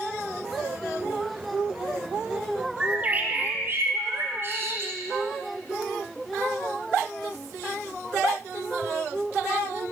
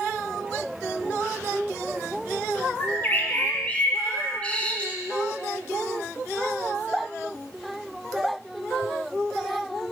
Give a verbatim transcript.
(no speech)